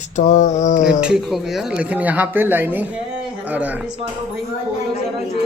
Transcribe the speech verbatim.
तो ठीक हो गया, लेकिन यहाँ पे लाइनिंग आ रहा है।